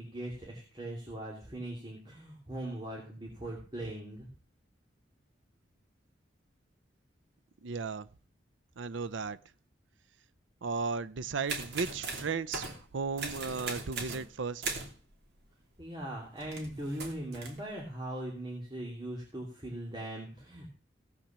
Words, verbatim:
biggest stress was finishing homework before playing. Yeah, I know that. Or decide which friend's home uh, to visit first. Yeah, and do you remember how evenings uh, used to fill them?